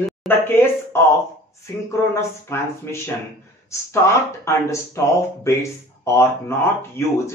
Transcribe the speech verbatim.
the case of synchronous transmission, start and stop bits are not used